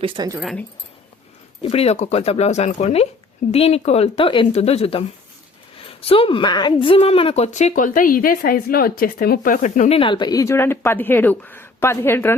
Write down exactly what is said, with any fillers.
చూపిస్తాను చూడండి. ఇప్పుడు ఇది ఒక కొలత బ్లౌజ్ అనుకోండి, దీని కొలత ఎంత ఉందో చూద్దాం. సో మ్యాక్సిమం మనకు వచ్చే కొలత ఇదే సైజులో వచ్చేస్తాయి, ముప్పై ఒకటి నుండి నలభై. ఇది చూడండి పదిహేడు పదిహేడు